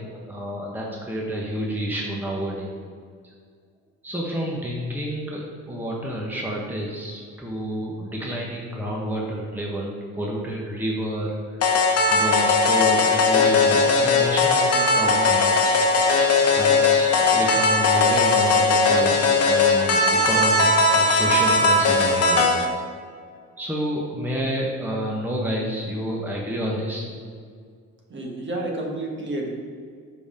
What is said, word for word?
uh, that's create a huge issue nowadays. So from drinking water shortage to declining groundwater level, polluted river, the poor environment, and nations of the problems has become a major economical and economic uh, social concern nowadays. So may I uh, know, guys, you agree on this? Y- Yeah, I completely agree.